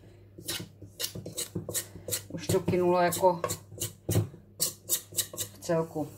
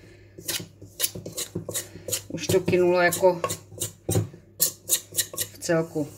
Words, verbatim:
Už to kynulo jako v celku.